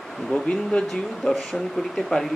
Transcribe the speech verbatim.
गोविंद जीव दर्शन करिते पारिलेन